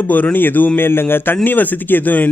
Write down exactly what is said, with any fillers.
போறோம்னு எதுவுமே இல்லைங்க. தண்ணி வசதிக்கு எதுவும்